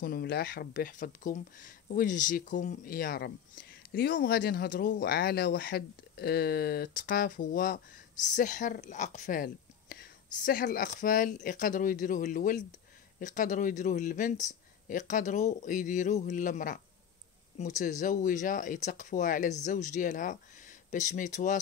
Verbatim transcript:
تكونوا ملاح، ربي يحفظكم وينجيكم يا رب. اليوم غادي نهضروا على واحد الثقاف، هو سحر الاقفال. سحر الاقفال يقدروا يديروه للولد، يقدروا يديروه للبنت، يقدروا يديروه للمراه متزوجه، يتقفوها على الزوج ديالها باش ما يتواصل